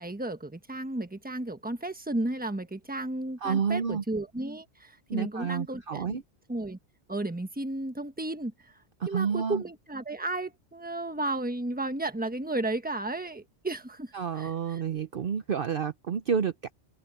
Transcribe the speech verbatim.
Thấy gở của cái trang mấy cái trang, kiểu, confession hay là mấy cái trang Ờ. fanpage của trường ấy, thì Để mình cũng vào đăng câu chuyện hỏi. xong rồi ờ, để mình xin thông tin. Ờ. Nhưng mà cuối cùng mình chả thấy ai, ơ, vào vào nhận là cái người đấy cả ấy. Trời ơi, vậy cũng, gọi là, cũng chưa được cặp